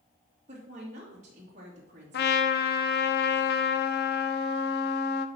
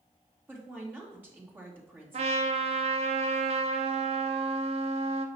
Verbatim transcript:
"But why not?" inquired the prince.